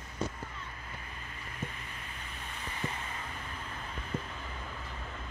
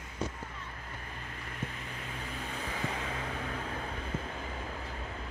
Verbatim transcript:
(no speech)